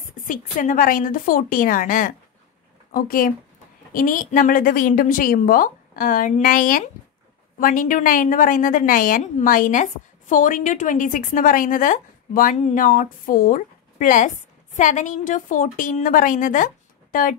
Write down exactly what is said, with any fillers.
Six എന്ന് പറയുന്നത് fourteen ആണ്. ഓക്കെ, ഇനി നമ്മളിത് വീണ്ടും ചെയ്യുമ്പോൾ നയൻ വൺ ഇൻറ്റു നയൻ എന്ന് പറയുന്നത് nine minus four into twenty six എന്ന് പറയുന്നത് one not four plus seven into fourteen എന്ന് പറയുന്നത് തേർട്ടി